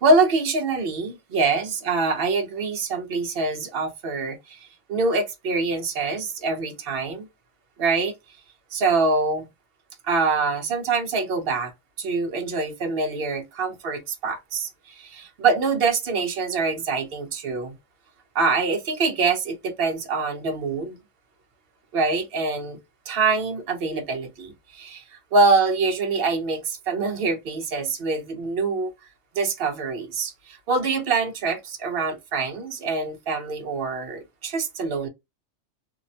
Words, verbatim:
Well, occasionally, yes, uh, I agree some places offer new experiences every time, right? So uh, sometimes I go back to enjoy familiar comfort spots. But new destinations are exciting too. Uh, I I think I guess it depends on the mood, right? And time availability. Well, usually I mix familiar places with new discoveries. Well, do you plan trips around friends and family or just alone?